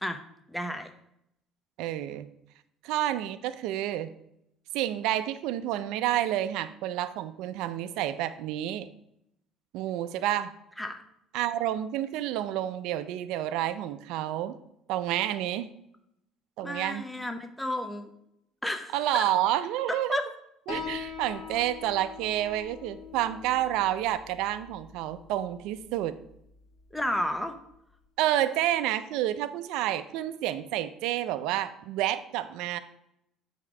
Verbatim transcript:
อะ ได้ เออ ข้อนี้ก็คือ สิ่งใดที่คุณทนไม่ได้เลย หากคนรักของคุณทำนิสัยแบบนี้ งู ใช่เปล่า? ค่ะ อารมณ์ขึ้น ๆ ลง ๆ เดี๋ยวดีเดี๋ยวร้ายของเขา ตรงไหมอันนี้? ตรไงม่ยัง? อะ ไม่ตรง อ้าว เหรอ? ของเจ๊จระเข้เว้ย ก็คือความก้าวร้าวหยาบกระด้างของเขาตรงที่สุด เหรอ? เออ เจ๊นะ คือถ้าผู้ชายอะขึ้นเสียงใส่เจ๊แบบว่า แวด กลับมา